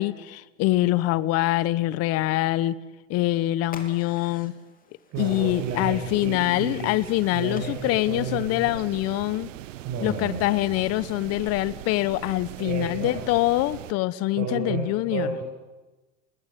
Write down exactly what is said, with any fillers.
eh, los Jaguares, el Real, eh, la Unión. No, Y al ya, final, al final los ya, sucreños son de la Unión, los no, cartageneros son del Real, pero al final de no, todo, todos son hinchas del no, Junior. no.